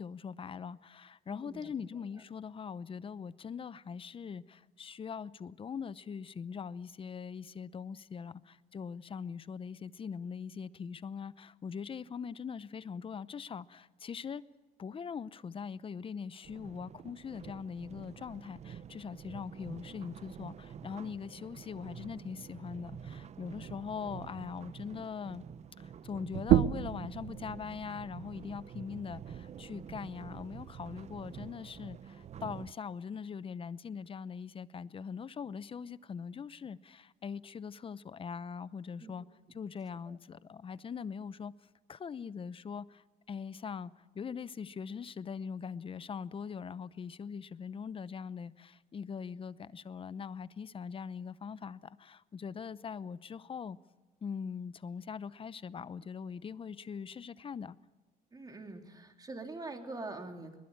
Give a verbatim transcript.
有说白了。然后但是你这么一说的话，我觉得我真的还是需要主动地去寻找一些一些东西了，就像你说的一些技能的一些提升啊，我觉得这一方面真的是非常重要。至少其实不会让我处在一个有点点虚无啊、空虚的这样的一个状态，至少其实让我可以有事情去做。然后那个休息我还真的挺喜欢的，有的时候，哎呀，我真的总觉得为了晚上不加班呀，然后一定要拼命地去干呀，我没有考虑过真的是到了下午真的是有点燃尽的这样的一些感觉。很多时候我的休息可能就是，哎，去个厕所呀，或者说就这样子了，还真的没有说刻意地说，哎，像有点类似于学生时代那种感觉，上了多久，然后可以休息十分钟的这样的一个一个感受了。那我还挺喜欢这样的一个方法的，我觉得在我之后，嗯，从下周开始吧，我觉得我一定会去试试看的。嗯嗯，是的。另外一个，嗯，也